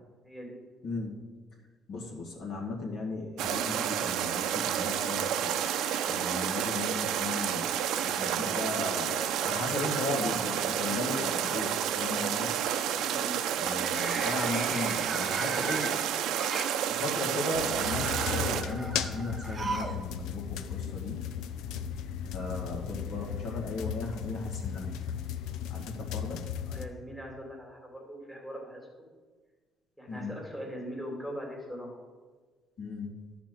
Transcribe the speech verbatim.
هي دي. إمم. بُص، بُص، أنا عامةً يعني الأماكن دي طبعًا بتبقى مثلًا يعني ممكن نقول مثلًا بتبقى على حسب أنت بقى بتبقى ناوي على إيه، فاهم قصدي؟ آآ أنا عامةً على حسب إيه، في فترة كده الناس اشتكت يعني منّا بسبب إن أنا كنت مشبوك في القصة دي، فكنت باروح مشغّل أي أغنية تخلّيني أحس إن أنا هناك، عارف أنت الحوار ده؟ آه يا زميلي، عايز أقول لك على حاجة برضه في حوار لاحظته. يعني إمم. هاسألك سؤال يا زميلي وتجاوب عليه بصراحة. إمم.